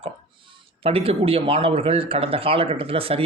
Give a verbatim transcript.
படிக்கக்கூடிய மாணவர்கள் கடந்த காலகட்டத்தில் சரி